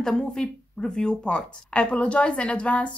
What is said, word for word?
the movie review part. I apologize in advance